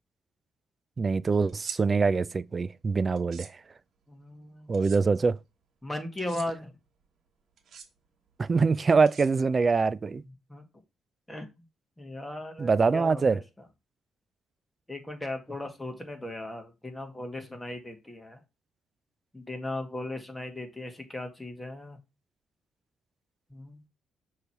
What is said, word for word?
नहीं तो सुनेगा कैसे कोई बिना बोले। हम्म, वो भी तो सोचो। मन की आवाज। मन की आवाज कैसे सुनेगा यार कोई। यार बता दो क्या होगा आंसर। इसका। एक मिनट यार, थोड़ा सोचने दो यार। बिना बोले सुनाई देती है। बिना बोले सुनाई देती है, ऐसी क्या चीज है। हम्म,